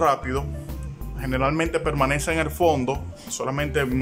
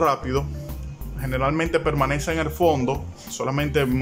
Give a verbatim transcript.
rápido. Generalmente permanece en el fondo, solamente